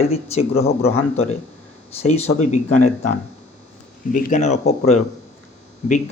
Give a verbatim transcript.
দিচ্ছে গ্রহ গ্রহান্তরে, সেই সবই বিজ্ঞানের দান, বিজ্ঞানের অপপ্রয়োগ। বিজ্ঞান